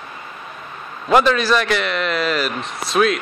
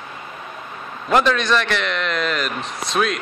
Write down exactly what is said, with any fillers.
one thirty seconds. Sweet.